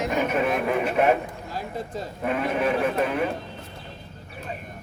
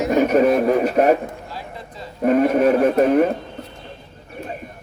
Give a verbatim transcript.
Start Manish road पे चाहिए।